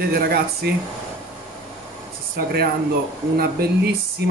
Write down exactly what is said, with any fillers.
Vedete ragazzi, si sta creando una bellissima